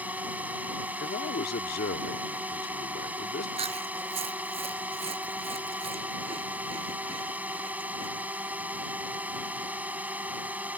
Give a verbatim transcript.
As I was observing, continued my business.